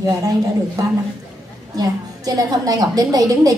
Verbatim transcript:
Và ở đây đã được ba năm nha. Cho nên hôm nay Ngọc đến đây đứng đây